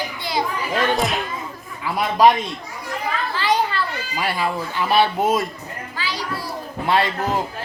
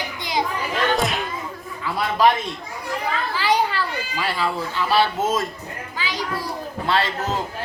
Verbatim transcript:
আমার বাড়ি my house. আমার বই মাই বুক।